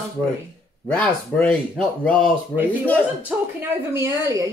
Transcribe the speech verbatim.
raspberry. Raspberry, not raspberry. If he wasn't talking over me earlier.